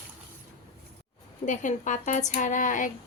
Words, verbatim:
দেখেন পাতা ছাড়া এক